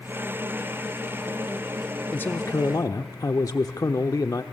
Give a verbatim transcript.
In South Carolina, I was with Colonel Leonidas.